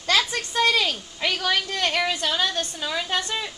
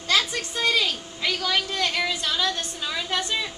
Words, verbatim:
That's exciting! Are you going to Arizona, the Sonoran Desert?